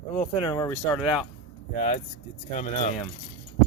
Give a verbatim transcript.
We're a little thinner than where we started out. Yeah, it's it's coming up. Damn.